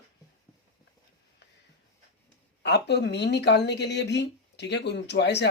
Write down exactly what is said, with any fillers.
आप मीन निकालने के लिए भी, ठीक है, कोई चॉइस है